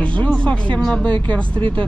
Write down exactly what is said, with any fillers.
Жил совсем на Бейкер-стрит.